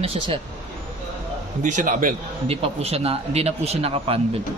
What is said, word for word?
Ano siya, sir? Hindi siya naka-belt? Hindi pa po siya na, hindi na po siya naka-fan belt.